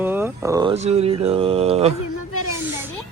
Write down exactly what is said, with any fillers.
ఓ సూర్యుడు.